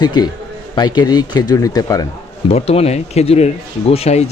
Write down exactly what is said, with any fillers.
থেকে পাইকারি খেজুর নিতে পারেন। বর্তমানে খেজুরের গোসাই